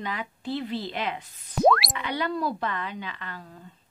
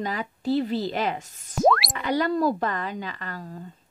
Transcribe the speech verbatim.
na T V S. Alam mo ba na ang